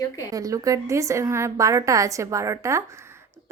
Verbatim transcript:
Okay, look at this. বারোটা আছে, বারোটা